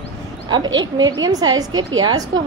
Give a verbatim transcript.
अब एक medium size के प्याज को